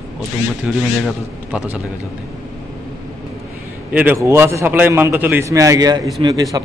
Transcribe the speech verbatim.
और तुमको थ्योरी में जाएगा तो पता चलेगा जल्दी। ये देखो वहाँ से सप्लाई मान कर चलो इसमें आ गया, इसमें कोई